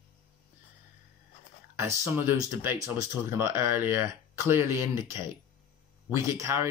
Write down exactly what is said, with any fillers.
As some of those debates I was talking about earlier clearly indicate, we get carried